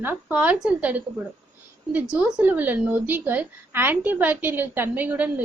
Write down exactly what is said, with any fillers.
காய்ச்சல் தடுக்கப்படும். இந்த ஜூஸில் உள்ள நொதிகள் ஆன்டிபாக்டீரியல் தன்மையுடன்